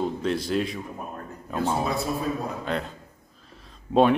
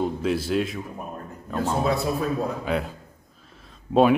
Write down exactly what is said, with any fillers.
O desejo é uma ordem. É uma a assombração foi embora. É. Bom,